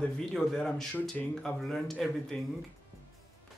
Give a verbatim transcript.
The video that I'm shooting, I've learned everything